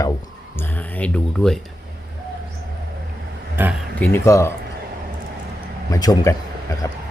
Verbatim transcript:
เรานะให้ดูด้วยอ่าทีนี้ก็มาชมกันนะครับ